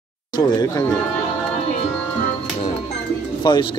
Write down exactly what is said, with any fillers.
そうだよ、影。うん。Five